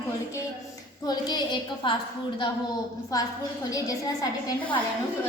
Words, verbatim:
ਖੋਲ੍ਹ ਕੇ ਖੋਲ੍ਹ ਕੇ ਇੱਕ ਫਾਸਟ ਫੂਡ ਦਾ ਉਹ ਫਾਸਟ ਫੂਡ ਖੋਲ੍ਹੀਏ ਜਿਸ ਨਾਲ ਸਾਡੇ ਪਿੰਡ ਵਾਲਿਆਂ ਨੂੰ